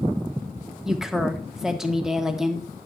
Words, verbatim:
"You cur," said Jimmie Dale again.